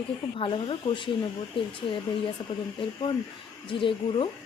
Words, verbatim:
একে খুব ভালোভাবে কষিয়ে নেব তেল ছেড়ে বেরিয়ে আসা পর্যন্ত। এরপর জিরে গুঁড়ো,